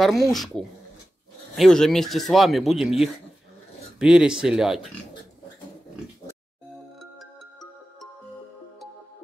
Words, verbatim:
кормушку. И уже вместе с вами будем их переселять.